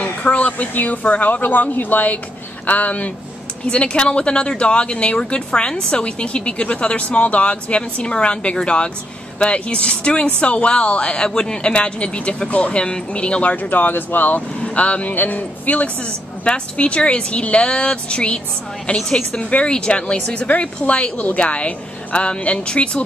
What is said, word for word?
curl up with you for however long you'd like. Um, he's in a kennel with another dog, and they were good friends, so we think he'd be good with other small dogs. We haven't seen him around bigger dogs, but he's just doing so well, I, I wouldn't imagine it'd be difficult him meeting a larger dog as well. Um, and Felix's best feature is he loves treats, and he takes them very gently, so he's a very polite little guy, um, and treats will